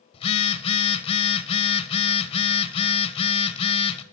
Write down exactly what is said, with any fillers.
(no speech)